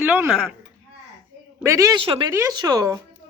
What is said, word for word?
ছিল না। বেরিয়ে এসো বেরিয়ে এসো।